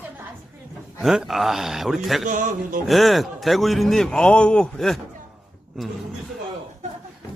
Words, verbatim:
예? 아, 우리 대, 예, 대구 일 위님, 어우, 예. 음.